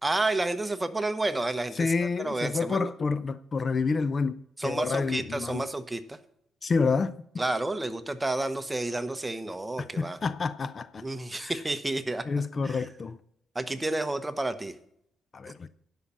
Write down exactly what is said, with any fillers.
Ah, y la gente se fue por el bueno. Ay, la gente es Sí, se controversia. fue Bueno, por, por, por revivir el bueno, que son borrar el, el masoquistas, son malo. masoquistas. Sí, ¿verdad? Claro, les gusta estar dándose ahí, dándose ahí. No, que va. Mira, Es correcto. aquí tienes otra para ti. A ver.